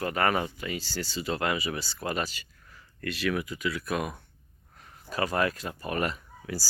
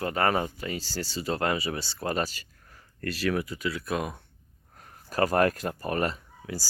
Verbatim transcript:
składana, tutaj nic nie cudowałem, żeby składać. Jeździmy tu tylko kawałek na pole, więc